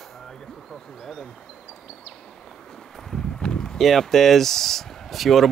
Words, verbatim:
I guess we're crossing there then. Yeah, up there's a few other